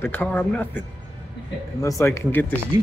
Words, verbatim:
the car, I'm nothing. Unless I can get this YouTube.